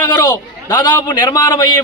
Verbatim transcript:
నగరు దాదాపు నిర్మాణమయ్యి